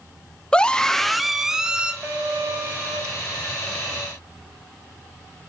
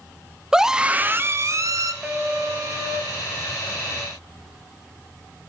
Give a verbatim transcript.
(no speech)